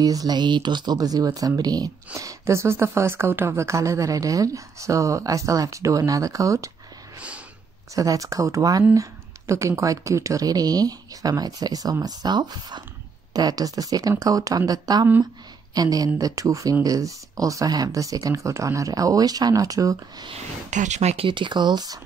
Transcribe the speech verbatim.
is late or still busy with somebody. This was the first coat of the color that I did, so I still have to do another coat. So that's coat one, looking quite cute already, if I might say so myself. That is the second coat on the thumb, and then the two fingers also have the second coat on it. I always try not to touch my cuticles